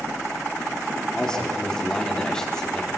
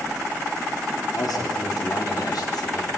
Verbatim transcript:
Also close to Bangladesh, it's